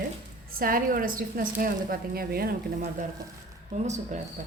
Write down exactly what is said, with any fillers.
சாரியோட ஸ்டிஃப்னஸ்மே வந்து பார்த்திங்க அப்படின்னா நமக்கு இந்த மாதிரி தான் இருக்கும். ரொம்ப சூப்பராக இருக்கும்.